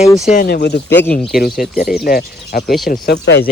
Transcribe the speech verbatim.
એવું છે ને બધું પેકિંગ કર્યું છે અત્યારે, એટલે આ સ્પેશિયલ સરપ્રાઈઝ